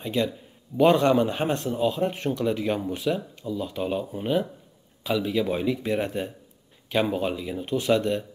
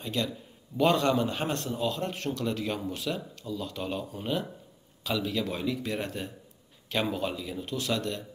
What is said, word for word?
agar bor g'amini hammasini oxirat uchun qiladigan bo'lsa, Alloh taolo uni qalbiga boylik beradi, kambag'alligini to'sadi,